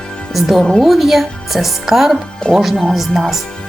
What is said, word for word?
Здоров'я – це скарб кожного з нас.